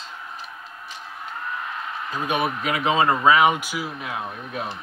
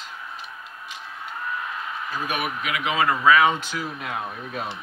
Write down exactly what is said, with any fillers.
Here we go. We're going to go into round two now. Here we go.